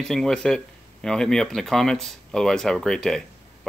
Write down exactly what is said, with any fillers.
anything with it, you know, hit me up in the comments. Otherwise, have a great day.